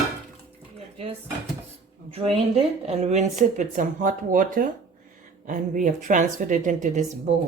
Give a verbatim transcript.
We have just drained it and rinsed it with some hot water, and we have transferred it into this bowl.